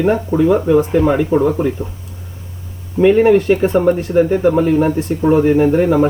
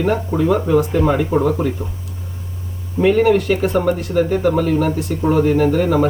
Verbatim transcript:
ಕುಡಿಯುವ ವ್ಯವಸ್ಥೆ ಮಾಡಿಕೊಡುವ ಕುರಿತು. ಮೇಲಿನ ವಿಷಯಕ್ಕೆ ಸಂಬಂಧಿಸಿದಂತೆ ತಮ್ಮಲ್ಲಿ ವಿನಂತಿಸಿಕೊಳ್ಳುವುದೇನೆಂದರೆ ನಮ್ಮ